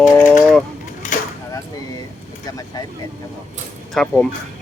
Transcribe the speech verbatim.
โอ้แล้วนี่จะมาใช้เป็ดครับผมครับผม